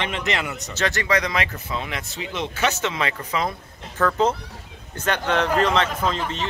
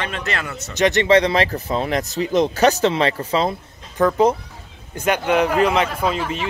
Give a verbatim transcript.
I'm the announcer. Judging by the microphone, that sweet little custom microphone, purple, is that the real microphone you'll be using?